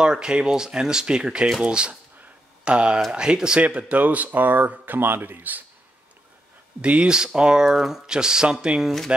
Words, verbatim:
Our cables and the speaker cables, uh, I hate to say it, but those are commodities. These are just something that